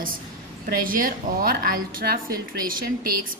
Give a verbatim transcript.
Pressure or ultrafiltration takes